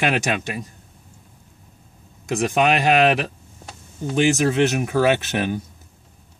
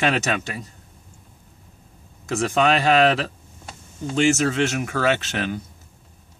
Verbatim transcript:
kind of tempting. Because if I had laser vision correction